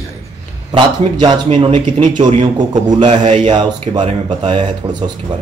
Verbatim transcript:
प्राथमिक जांच में इन्होंने कितनी चोरियों को कबूला है या उसके बारे में बताया है, थोड़ा सा उसके बारे में